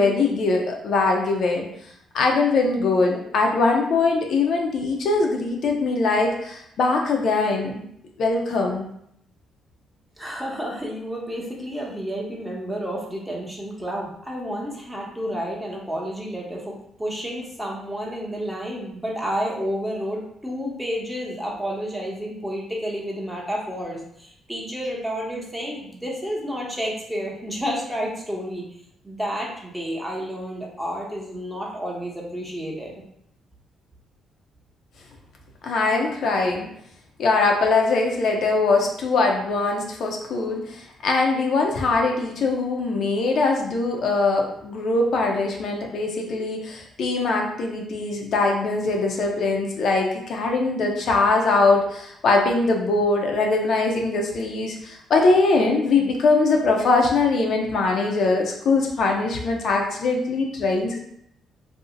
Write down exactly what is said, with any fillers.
very gi- were given. I will win gold. At one point, even teachers greeted me like, back again, welcome. You were basically a V I P member of detention club. I once had to write an apology letter for pushing someone in the line, but I overwrote two pages apologizing poetically with metaphors. Teacher returned it saying, "This is not Shakespeare, just write story." That day I learned art is not always appreciated. I'm crying. Your apologize letter was too advanced for school, and we once had a teacher who made us do a group punishment, basically team activities, diagnose their disciplines like carrying the chairs out, wiping the board, recognizing the sleeves. By the end, we becomes a professional event manager. School's punishments accidentally trains